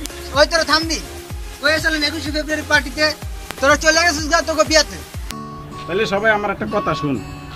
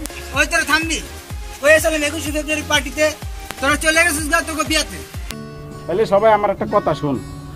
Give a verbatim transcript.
ওই তোরা থামবি ওই আসলাম একুশে ফেব্রুয়ারি পার্টিতে তোরা চলে গেছিস গা তোকে বিয়াতে তাহলে সবাই আমার একটা কথা শুন